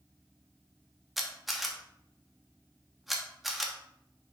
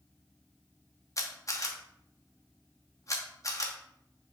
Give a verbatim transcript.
(no speech)